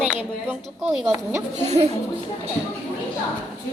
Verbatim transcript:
이게 물병 뚜껑이거든요.